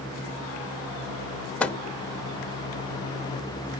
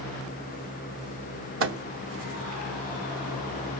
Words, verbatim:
(no speech)